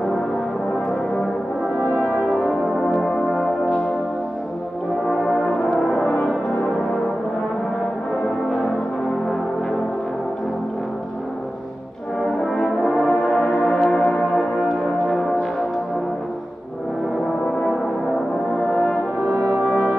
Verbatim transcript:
(no speech)